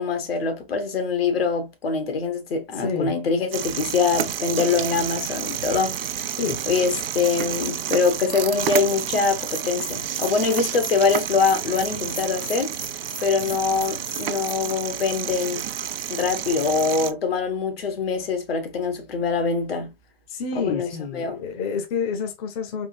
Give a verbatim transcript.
cómo hacerlo, que puedes hacer un libro con la inteligencia, arti- ah, con la Sí, inteligencia artificial, venderlo en Amazon y todo. sí, Y este, pero que según ya hay mucha competencia. O bueno, he visto que varios lo, ha- lo han intentado hacer, pero no, no venden rápido o tomaron muchos meses para que tengan su primera venta. O sí, bueno, eso sí. veo. E- Es que esas cosas son